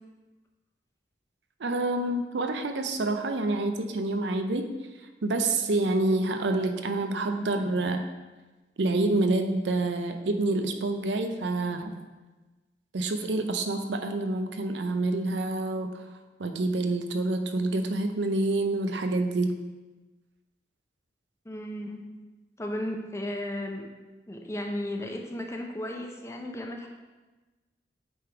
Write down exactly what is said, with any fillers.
أم، ولا حاجة الصراحة، يعني عادي، كان يوم عادي. بس يعني هقولك أنا بحضر لعيد ميلاد آه، ابني الأسبوع الجاي، فبشوف ايه الأصناف بقى اللي ممكن أعملها، وأجيب التورت والجاتوهات منين والحاجات دي. مم. طب إن- آم، يعني لقيتي مكان كويس يعني بيعمل